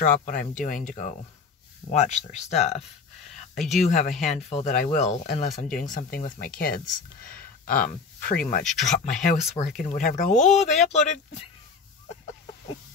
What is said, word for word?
drop what I'm doing to go watch their stuff. I do have a handful that I will, unless I'm doing something with my kids, um, pretty much drop my housework and whatever. Oh, they uploaded.